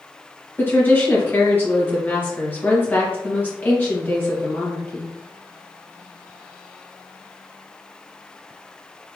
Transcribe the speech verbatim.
The tradition of carriage loads and maskers runs back to the most ancient days of the monarchy.